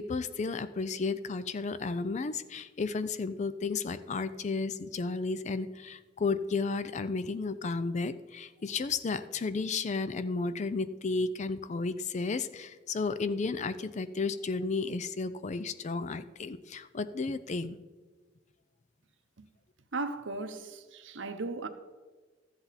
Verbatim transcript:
People still appreciate cultural elements. Even simple things like arches, jollies, and courtyard are making a comeback. It shows that tradition and modernity can coexist. So Indian architecture's journey is still going strong, I think. What do you think? Of course, I do